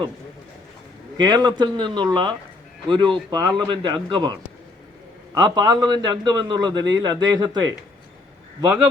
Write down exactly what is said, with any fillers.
കേരളത്തിൽ നിന്നുള്ള ഒരു പാർലമെൻറ്റ് അംഗമാണ്. ആ പാർലമെൻറ്റ് അംഗം എന്നുള്ള നിലയിൽ അദ്ദേഹത്തെ വക